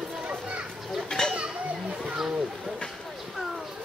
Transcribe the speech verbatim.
すごい。